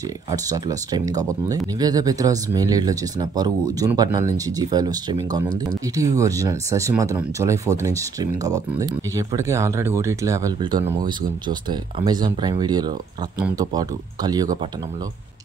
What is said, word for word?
Hotstar లో streaming కాబోతుంది. Niveda Pethuraj main lead లో చేసిన పరువు జూన్ పద్నాలుగు నుంచి జీ ఫైవ్ లో స్ట్రీమింగ్ కానుంది. ఈటీవీ ఒరిజినల్ శశి మాత్రం జూలై ఫోర్త్ నుంచి స్ట్రీమింగ్ కాబోతుంది. ఇక ఇప్పటికే ఆల్రెడీ ఓటీటీలో అవైలబిలిటీ ఉన్న మూవీస్ గురించి చూస్తే అమెజాన్ ప్రైమ్ వీడియోలో రత్నంతో పాటు కలియుగ పట్టణంలో,